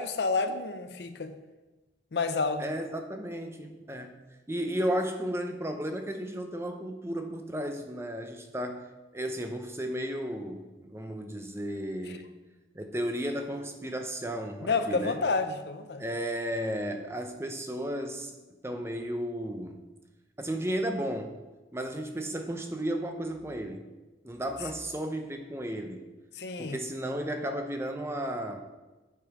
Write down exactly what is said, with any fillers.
o salário não fica mais alto. É, exatamente. É. E, e eu acho que um grande problema é que a gente não tem uma cultura por trás, né? A gente está, assim, eu vou ser meio, vamos dizer, é teoria da conspiração. Não, aqui, fica à né? vontade, fica à vontade. É, as pessoas estão meio... Assim, o dinheiro é bom, mas a gente precisa construir alguma coisa com ele. Não dá para só viver com ele. Sim. Porque senão ele acaba virando uma...